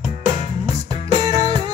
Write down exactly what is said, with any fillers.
(no speech)